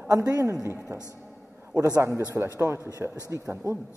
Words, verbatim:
An denen liegt das. Oder sagen wir es vielleicht deutlicher, es liegt an uns.